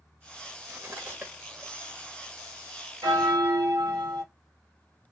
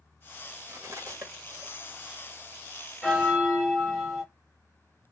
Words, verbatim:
(no speech)